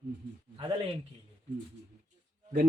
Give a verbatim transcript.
ಅದೆಲ್ಲ ಏನು ಕೇಳಿ